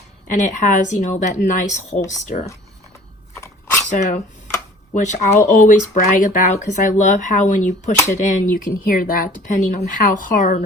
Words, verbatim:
and it has, you know, that nice holster. So, which I'll always brag about, because I love how when you push it in, you can hear that depending on how hard